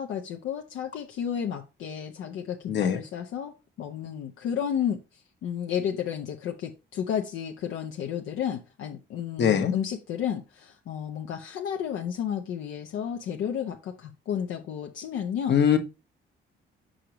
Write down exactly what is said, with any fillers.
가지고 자기 기호에 맞게 자기가 김밥을 네. 싸서 먹는 그런 음 예를 들어 인제 그렇게 두 가지 그런 재료들은 아니 음 네. 음식들은 어 뭔가 하나를 완성하기 위해서 재료를 각각 갖고 온다고 치면요. 음.